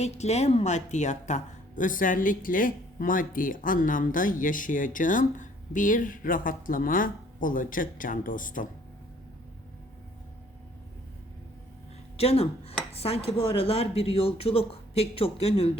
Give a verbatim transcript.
Özellikle maddiyatta, özellikle maddi anlamda yaşayacağın bir rahatlama olacak can dostum. Canım, sanki bu aralar bir yolculuk pek çok gönülde